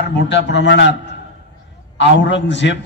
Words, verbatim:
मोठ्या प्रमाणात औरंगजेब